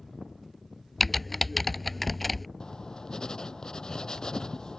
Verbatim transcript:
(no speech)